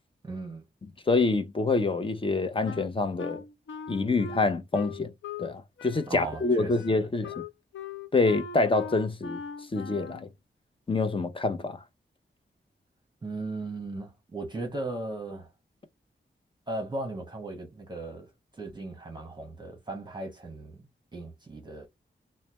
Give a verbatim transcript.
嗯，所以不会有一些安全上的疑虑和风险。对啊，就是假设哦，如果这确实。些事情被带到真实世界来，你有什么看法？嗯，我觉得，呃，不知道你有没有看过一个那个最近还蛮红的翻拍成影集的